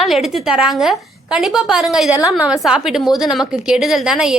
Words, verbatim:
எடுத்து தராங்க. கண்டிப்பாக பாருங்கள், இதெல்லாம் நம்ம சாப்பிடும்போது நமக்கு கெடுதல் தானே